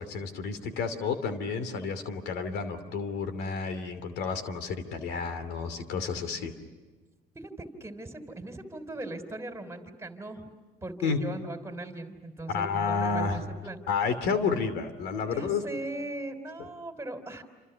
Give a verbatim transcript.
atracciones turísticas o también salías como que a la vida nocturna y encontrabas conocer italianos y cosas así. Fíjate que en ese, pu- en ese punto de la historia romántica no, porque yo Mm. andaba con alguien, entonces no, no me fue ese Ah, plan. ay, qué aburrida. La, la Ya verdad es, sé, no, pero ah,